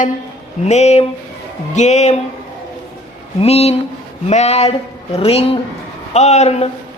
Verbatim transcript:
name, game, meme, mad, ring, earn,